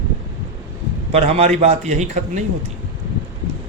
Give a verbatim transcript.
पर हमारी बात यहीं ख़त्म नहीं होती।